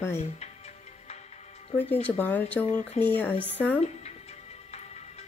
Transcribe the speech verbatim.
bay. Rồiយើងច្បល់ចូលគ្នាឲ្យសព្វ